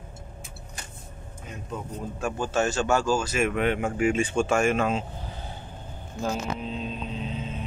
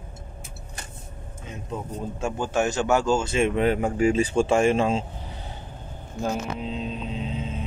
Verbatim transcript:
Ayan po, pupunta po tayo sa Bago kasi mag-release po tayo ng ng